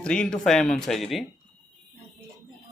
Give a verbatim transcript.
Three into five MM size ఇది.